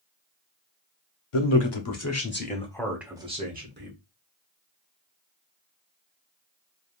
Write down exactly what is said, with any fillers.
Then look at the proficiency in art of this ancient people.